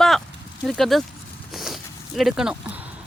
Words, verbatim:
എനിക്കത് എടുക്കണം.